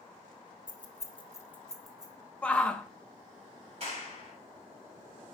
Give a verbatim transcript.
Fuck!